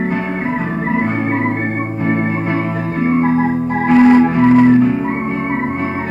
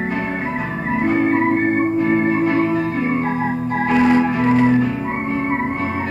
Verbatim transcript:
(no speech)